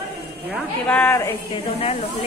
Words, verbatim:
que va a este, donar los